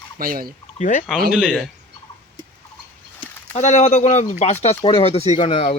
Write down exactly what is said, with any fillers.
মাঝে মাঝে কি হয় আগুন জ্বলে যায়। তাহলে হয়তো কোনো বাস টাস পরে হয়তো সেই কারণে